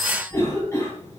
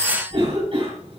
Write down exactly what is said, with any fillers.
(no speech)